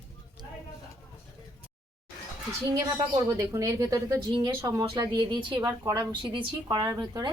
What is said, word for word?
ঝিঙে ভাপা করব। দেখুন এর ভেতরে তো ঝিঙে সব মশলা দিয়ে দিয়েছি। এবার কড়া বসিয়ে দিয়েছি, কড়ার ভেতরে